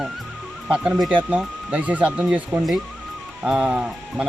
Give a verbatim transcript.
పక్కన పెట్టేస్తున్నాం, దయచేసి అర్థం చేసుకోండి. మన